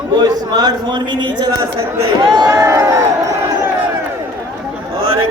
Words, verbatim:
वो स्मार्टफोन भी नहीं चला सकते।